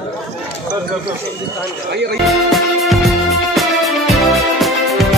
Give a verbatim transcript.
sir sir sir